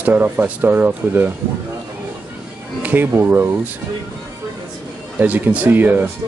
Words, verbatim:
Start off, I started off with a cable rose. As you can see, uh,